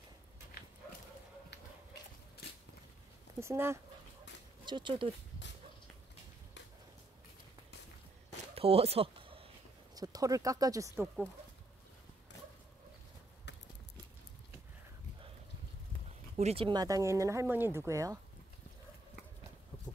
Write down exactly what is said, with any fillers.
희순아, 쪼쪼도 더워서 저 털을 깎아줄 수도 없고. 우리 집 마당에 있는 할머니 누구예요?